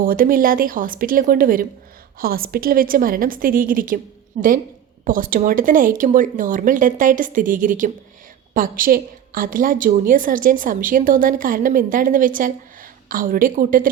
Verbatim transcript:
ബോധമില്ലാതെ ഹോസ്പിറ്റലിൽ കൊണ്ടുവരും. ഹോസ്പിറ്റലിൽ വെച്ച് മരണം സ്ഥിരീകരിക്കും. ദെൻ പോസ്റ്റ്മോർട്ടത്തിന് അയക്കുമ്പോൾ നോർമൽ ഡെത്തായിട്ട് സ്ഥിരീകരിക്കും. പക്ഷേ അതിൽ ആ ജൂനിയർ സർജൻ സംശയം തോന്നാൻ കാരണം എന്താണെന്ന് വെച്ചാൽ അവരുടെ കൂട്ടത്തിൽ